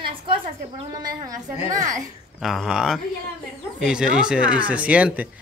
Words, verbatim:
Las cosas que por uno no me dejan hacer nada. Ajá. Y se, y se, y se siente.